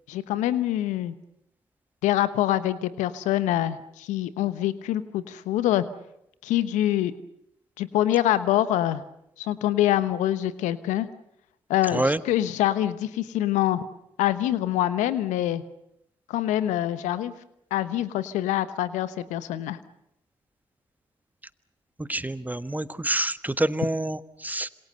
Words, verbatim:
j'ai quand même eu des rapports avec des personnes euh, qui ont vécu le coup de foudre, qui du, du premier abord euh, sont tombées amoureuses de quelqu'un, euh, Ouais. ce que j'arrive difficilement à vivre moi-même, mais quand même, euh, j'arrive à vivre cela à travers ces personnes-là. Ok, bah moi écoute, je suis totalement